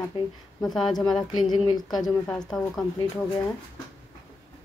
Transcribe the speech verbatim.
यहाँ पे मसाज हमारा क्लिनजिंग मिल्क का जो मसाज था वो कंप्लीट हो गया है।